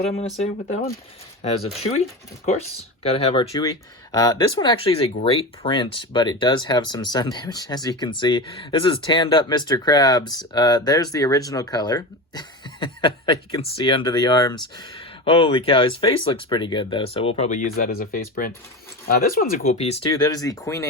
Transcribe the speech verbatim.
what I'm going to say with that one. As a Chewy, of course. Got to have our Chewy. Uh, this one actually is a great print, but it does have some sun damage, as you can see. This is Tanned Up Mister Krabs. Uh, there's the original color. You can see under the arms. Holy cow, his face looks pretty good, though, so we'll probably use that as a face print. Uh, this one's a cool piece, too. That is the Queen